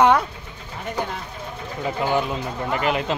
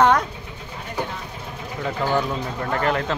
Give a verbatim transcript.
ఇక్కడ కవర్లో ఉన్న బెండకాయలు అయితే